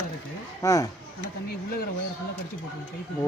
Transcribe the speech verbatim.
ஆ ஆனால் தண்ணி உள்ளே இருக்கிற ஒயர் ஃபுல்லாக கடிச்சு போட்டுருவோம் பைப்பு